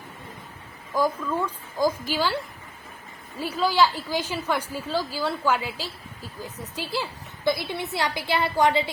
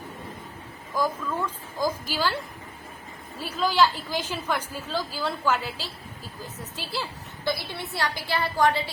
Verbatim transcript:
Of roots of given, लिख लो या equation first लिख लो, गिवन क्वाड्रेटिक इक्वेशंस, ठीक है। तो इट मीन्स यहाँ पे क्या है, क्वाड्रेटिक